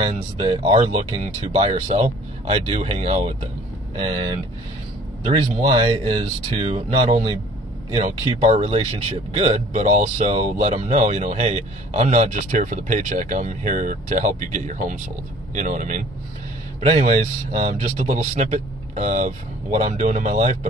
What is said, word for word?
friends that are looking to buy or sell, I do hang out with them. And the reason why is to not only, you know, keep our relationship good, but also let them know, you know, hey, I'm not just here for the paycheck. I'm here to help you get your home sold. You know what I mean? But anyways, um, just a little snippet of what I'm doing in my life, but